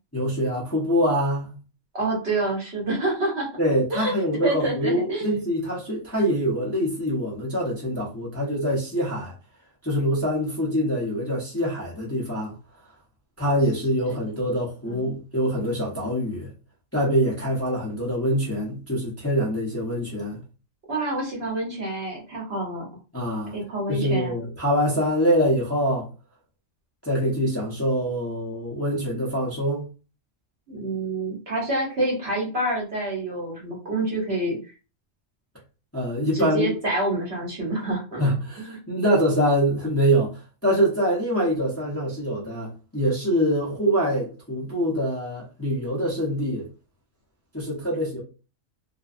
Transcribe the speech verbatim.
有水啊、瀑布啊，哦，对哦，是的，对，它还有那对个湖，对对，类似于它是它也有个类似于我们叫的千岛湖，它就在西海，就是庐山附近的有个叫西海的地方，它也是有很多的湖，有很多小岛屿，那边也开发了很多的温泉，就是天然的一些温泉哇，我喜欢温泉，哎，太好了，可啊，以泡就是温泉。爬完山累了以后，再可以去享受温泉的放松。嗯，爬山可以爬一半儿，再有什么工具可以呃，一直接般载我们上去吗？那座山没有，但是在另外一座山上是有的，也是户外徒步的旅游的胜地，就是特别喜欢。